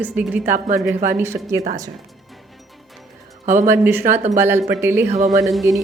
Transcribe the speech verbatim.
Degree તાપમાન રહેવાની શક્યતા છે. હવામાન નિષ્ણાત અંબાલાલ પટેલે હવામાન અંગેની